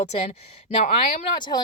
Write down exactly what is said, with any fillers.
Now, I am not telling